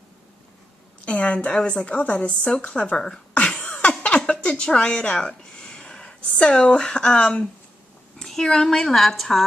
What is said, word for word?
And I was like, oh, that is so clever. I have to try it out. So um, here on my laptop,